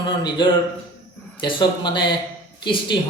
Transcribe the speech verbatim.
নিজৰ দেশক মানে কৃষ্টি